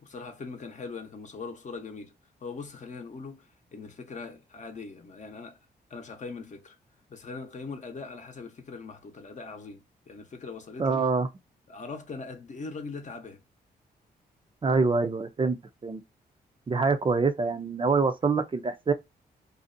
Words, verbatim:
وبصراحه الفيلم كان حلو يعني، كان مصوره بصوره جميله. هو بص خلينا نقوله ان الفكره عاديه، يعني انا انا مش هقيم الفكره، بس خلينا نقيمه الاداء على حسب الفكره المحطوطه. الاداء عظيم يعني، الفكره وصلت لي، اه. عرفت انا قد ايه الراجل ده تعبان. ايوه ايوه، فهمت فهمت. دي حاجة كويسة يعني، ان هو يوصل لك الاحساس